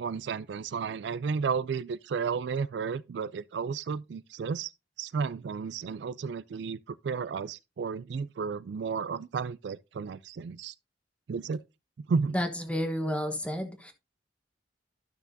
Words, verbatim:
One sentence line. I think that will be betrayal may hurt, but it also teaches, strengthens, and ultimately prepare us for deeper, more authentic connections. That's it. That's very well said.